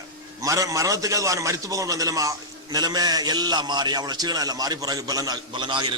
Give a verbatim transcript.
മര മരണத்துக்கு அது மரித்து போகிற நிலைமை நிலைமை எல்லாம் மாறி அவளோட சீலம் எல்லாம் மாறி பிறகு பலனா பலனாக